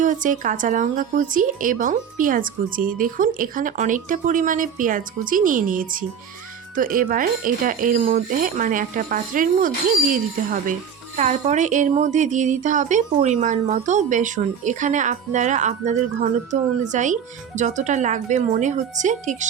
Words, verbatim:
হচ্ছে কাঁচা লঙ্কা কুচি এবং পেঁয়াজ কুচি। দেখুন এখানে অনেকটা পরিমাণে পেঁয়াজ কুচি নিয়ে নিয়েছি। তো এবার এটা এর মধ্যে মানে একটা পাত্রের মধ্যে দিয়ে দিতে হবে। তারপরে এর মধ্যে দিয়ে দিতে হবে পরিমাণ মতো বেসন। এখানে আপনারা আপনাদের ঘনত্ব অনুযায়ী যতটা লাগবে মনে হচ্ছে ঠিক